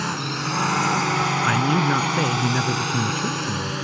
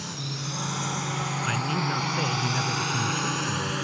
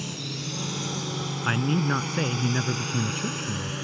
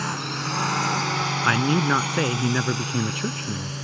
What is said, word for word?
I need not say he never became a churchman.